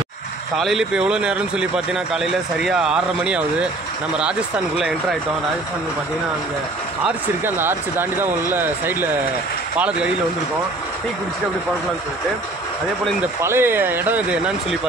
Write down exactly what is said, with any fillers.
காலையில் இப்போ எவ்வளோ நேரம்னு சொல்லி பார்த்தீங்கன்னா காலையில் சரியாக ஆறரை மணி ஆகுது. நம்ம ராஜஸ்தானுக்குள்ளே என்ட்ரு ஆகிட்டோம். ராஜஸ்தான் பார்த்தீங்கன்னா அங்கே ஆர்ச் இருக்குது. அந்த ஆர்ச் தாண்டி தான் உள்ள சைடில் பாலத்துக்கு அடியில் வந்திருக்கோம். டீ குடிச்சிட்டு அப்படி பார்க்கலான்னு சொல்லிட்டு. அதே போல் இந்த பழைய இடம் இது என்னன்னு சொல்லி